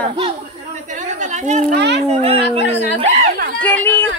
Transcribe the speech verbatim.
¡Qué lindo!